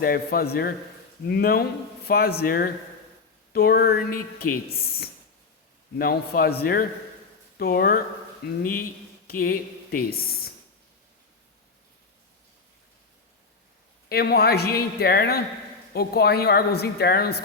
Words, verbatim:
deve fazer, não fazer torniquetes. Não fazer torniquetes. Hemorragia interna ocorre em órgãos internos